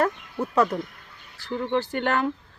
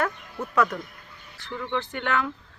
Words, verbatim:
উৎপাদন শুরু করছিলাম